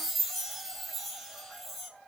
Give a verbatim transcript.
(no speech)